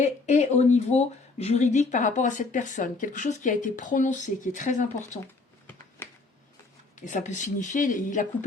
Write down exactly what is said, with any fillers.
et, et au niveau juridique par rapport à cette personne. Quelque chose qui a été prononcé, qui est très important. Et ça peut signifier, il a coupé